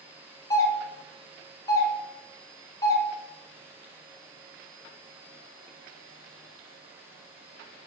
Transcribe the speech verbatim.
(no speech)